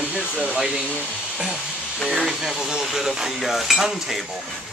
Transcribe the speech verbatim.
Here's the lighting. Here you have a little bit of the uh, tongue table.